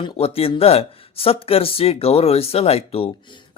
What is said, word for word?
ವತಿಯಿಂದ ಸತ್ಕರಿಸಿ ಗೌರವಿಸಲಾಯಿತು.